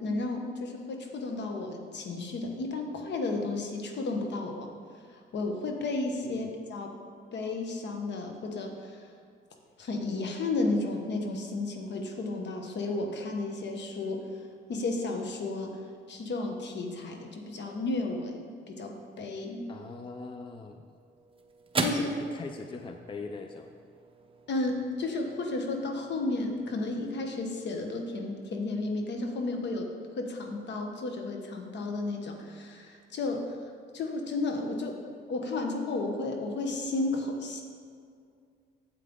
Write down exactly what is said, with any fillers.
能让就是会触动到我情绪的。一般快乐的东西触动不到我，我会被一些比较悲伤的或者很遗憾的那种那种心情会触动到，所以我看的一些书、一些小说是这种题材的，就比较虐文，比较悲。啊，一开始就很悲那种。嗯，就是或者说到后面，可能一开始写的都甜甜甜蜜蜜，但是后面会有会藏刀，作者会藏刀的那种，就就真的，我就我看完之后，我会我会心口心。